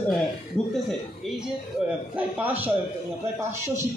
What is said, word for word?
ঢুকতেছে। এই যে প্রায় পাঁচশো প্রায় পাঁচশো